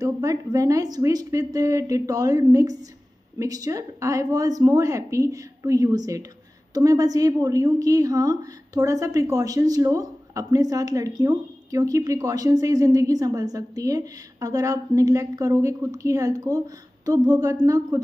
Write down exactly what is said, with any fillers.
So but when I switched with the Dettol mix mixture, I was more happy to use it. तो मैं बस ये बोल रही हूँ कि हाँ थोड़ा सा प्रिकॉशंस लो अपने साथ लड़कियों, क्योंकि प्रिकॉशन से ही ज़िंदगी संभल सकती है। अगर आप निगलेक्ट करोगे खुद की हेल्थ को तो भुगतना खुद